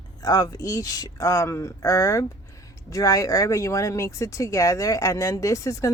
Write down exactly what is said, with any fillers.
of each um, herb, dry herb, and you want to mix it together. And then this is going